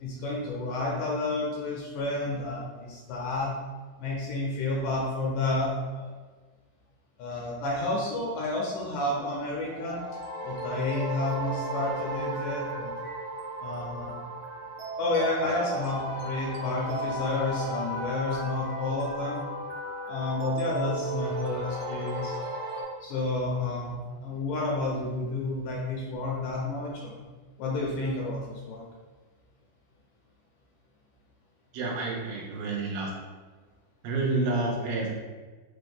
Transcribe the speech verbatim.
He's going to write a letter to his friend that his dad makes him feel bad for that. Uh, I also I also have American, but I haven't started it yet. But, uh, oh yeah, I also have read part of his letters and letters, not all of them. Uh, but yeah, that's my whole experience. So, um, what about you? Do you like his work that much, or what do you think about his work? Yeah, I, I really love I really love it.